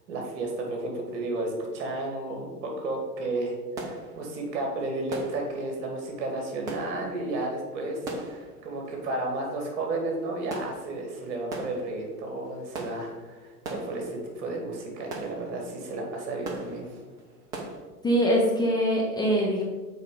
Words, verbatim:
la fiesta, por ejemplo, te digo, escuchar un poco que música predilecta que es la música nacional y ya después como que para más los jóvenes, ¿no? Ya se, se le va por el reggaetón, se va por ese tipo de música que la verdad sí se la pasa bien también. Sí, es que eh,